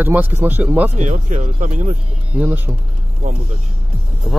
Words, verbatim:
Это маски с машин? Маски? Не, вообще, сами не носите. Не ношу. Вам удачи.